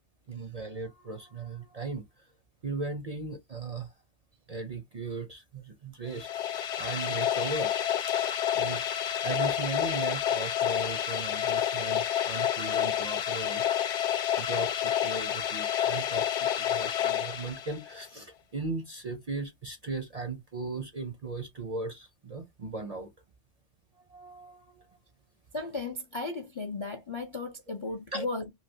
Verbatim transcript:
invalid personal time, preventing uh, adequate rest and recovery. And additionally, naps also recommend unplanned job roles, job security, and toxic work environment can insufficient stress and push employees towards the burnout. Sometimes I reflect that my thoughts about work